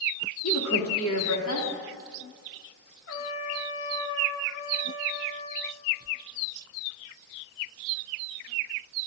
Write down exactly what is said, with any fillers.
You have a quick ear, Bertha.